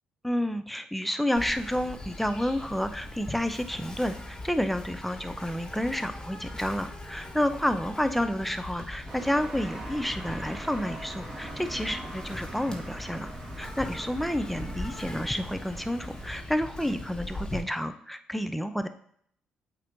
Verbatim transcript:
嗯，语速要适中，语调温和，可以加一些停顿，这个让对方就更容易跟上，不会紧张了。那跨文化交流的时候啊，大家会有意识的来放慢语速，这其实就是包容的表现了。那语速慢一点，理解呢是会更清楚，但是会议可能就会变长，可以灵活的